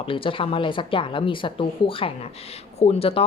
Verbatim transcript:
หรือจะทำอะไรสักอย่างแล้วมีศัตรูคู่แข่งอ่ะคุณจะต้อง